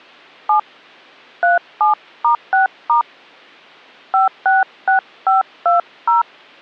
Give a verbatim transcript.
(no speech)